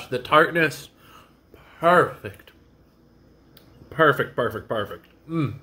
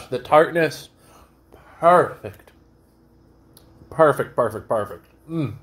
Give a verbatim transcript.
The tartness, perfect. Perfect, perfect, perfect. Mm.